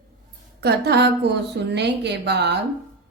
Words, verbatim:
कथा को सुनने के बाद